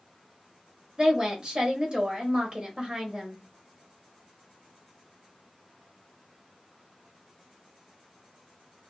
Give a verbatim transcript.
They went, shutting the door and locking it behind them.